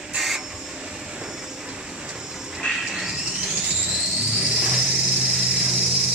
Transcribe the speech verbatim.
(no speech)